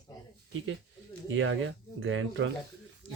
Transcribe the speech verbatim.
ठीक है। ये आ गया ग्रैंड ट्रंक।